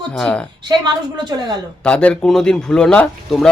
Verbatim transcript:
সেই মানুষগুলো চলে গেল, তাদের কোনোদিন ভুলো না তোমরা।